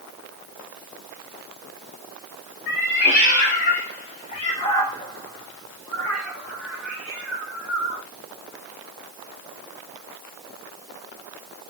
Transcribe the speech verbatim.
(no speech)